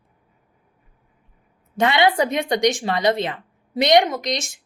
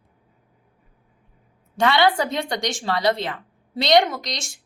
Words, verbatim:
ધારાસભ્ય સતીશ માલવિયા, મેયર મુકેશ